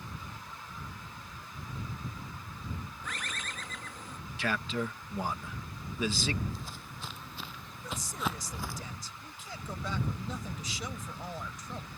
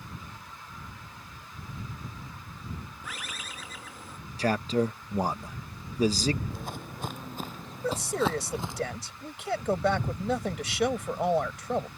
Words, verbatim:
Chapter one. The Zig... But seriously, Dent, we can't go back with nothing to show for all our trouble.